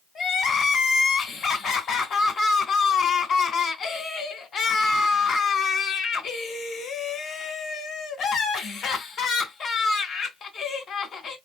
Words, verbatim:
(no speech)